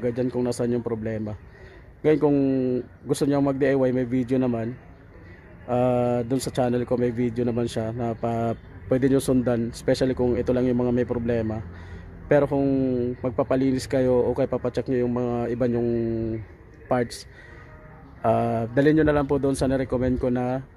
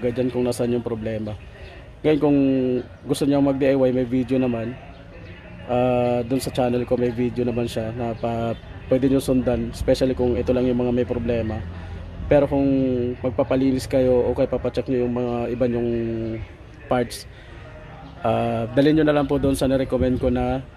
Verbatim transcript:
Ganyan kung nasaan yung problema. Ngayon kung gusto niyo mag D I Y, may video naman. Uh, dun sa channel ko may video naman siya na pa, pwede nyo sundan, especially kung ito lang yung mga may problema. Pero kung magpapalinis kayo o kaya papacheck nyo yung mga iba nyong parts, uh, dalhin nyo na lang po doon sa nirecommend ko na